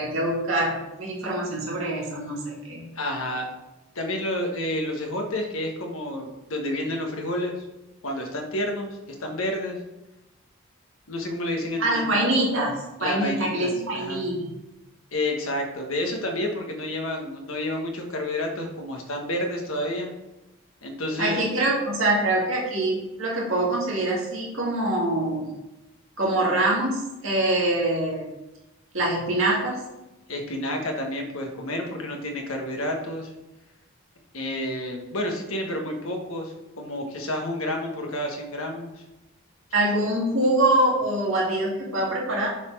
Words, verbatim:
Hay que buscar información sobre eso, no sé qué. Ajá. También lo eh, los ejotes, que es como donde vienen los frijoles, cuando están tiernos, están verdes. No sé cómo le dicen en Ah, las en vainitas, las vainita, inglés, vainitas, ajá. vainita. Exacto, de eso también, porque no llevan no llevan muchos carbohidratos, como están verdes todavía. Entonces Aquí creo, o sea, creo que aquí lo que puedo conseguir así como, como ramos, eh, las espinacas. espinaca también puedes comer porque no tiene carbohidratos. Eh, bueno, sí tiene, pero muy pocos, como quizás un gramo por cada cien gramos. ¿Algún jugo o batido que pueda preparar?